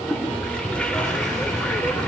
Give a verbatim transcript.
(no speech)